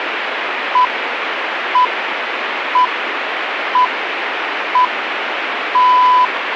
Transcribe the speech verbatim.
(no speech)